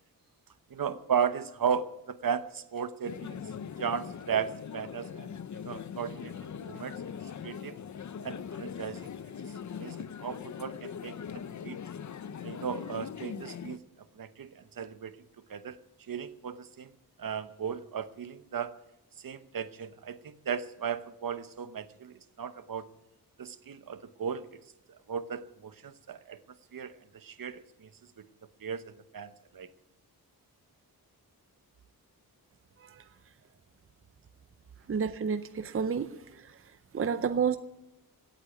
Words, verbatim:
You know, part is how the fans support their teams, chants, flags, banners, and you know, coordinated movements. It is creative and energizing. It is amazing how football can make even complete, you know, uh, strangers feel uh, connected and celebrating together, cheering for the same uh, goal or feeling the same tension. I think that's why football is so magical. It's not about the skill or the goal. It's about the emotions, the atmosphere, and the shared experiences between the players and the fans alike. Definitely for me, one of the most